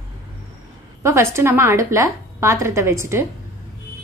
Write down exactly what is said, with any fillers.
இப்போ ஃபர்ஸ்ட் நம்ம அடுப்புல பாத்திரத்தை வச்சிட்டு